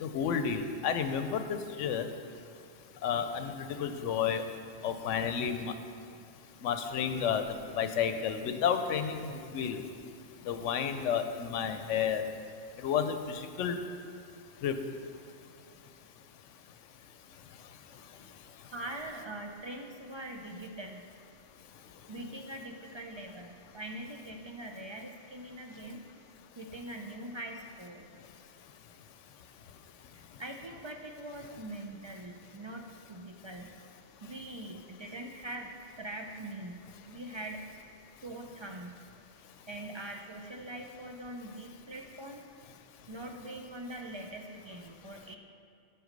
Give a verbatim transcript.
The whole deal. I remember this just uh, unpredictable joy of finally ma- mastering uh, the bicycle without training wheels. The wind uh, in my hair. It was a physical trip. Our uh, trims were digital, beating a difficult level, finally getting a rare skin in a game, hitting a new high score. I think but it was mental, not physical. We didn't have scrapped knees, we had sore thumbs, and our social life was on these platforms, not being on the latest game or